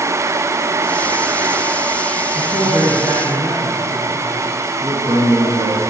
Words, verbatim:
Good morning, guys.